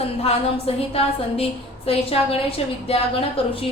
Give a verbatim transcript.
संधानम संहिता संधी सैषा गणेश विद्या गणकरुषी